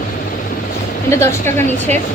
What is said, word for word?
এটা দশ টাকা নিচে।